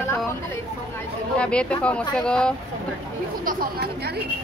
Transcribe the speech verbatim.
Tha biết tôi không một sơ cơ.